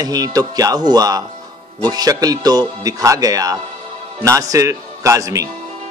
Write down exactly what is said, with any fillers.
नहीं तो क्या हुआ, वो शक्ल तो दिखा गया। नासिर काज़मी।